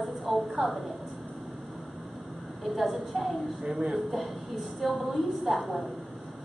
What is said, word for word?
It's old covenant. It doesn't change. Amen. He still believes that way.